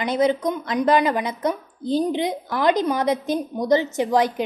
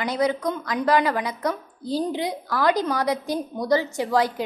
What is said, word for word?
அனைவருக்கும் அன்பான வணக்கம். இன்று ஆடி மாதத்தின் முதல் செவ்வாய்க்கிழமை.